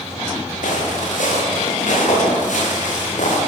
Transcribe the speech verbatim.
(no speech)